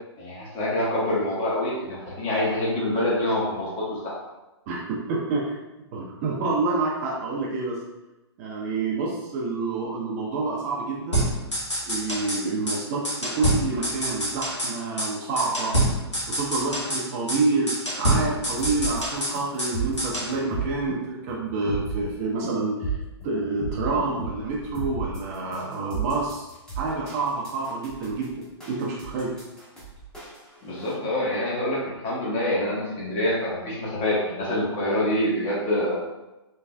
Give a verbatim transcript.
يعني حاسسها كده مكبّر الموضوع أوي، إنك تخلّيني عايز أهِج من بلدي وأقعد في مواصلات والزحمة. والله معاك حق، أقول لك إيه بس، يعني بُص الو الموضوع بقى صعب جدًا، ال المواصلات في كل مكان زحمة وصعبة، وتفضل واقف في الطوابير ساعات طويلة عشان خاطر إن أنت تلاقي مكان تركب في في مثلًا ت ترام والّا مترو والّا باص، حاجة صعبة، صعبة جدًا، جدًا، أنت مش متخيّل. بالضبط آه، يعني عايز أقول لك الحمد لله يعني أنا من إسكندرية، فما فيش مسافات، الناس اللي من القاهرة دي بجد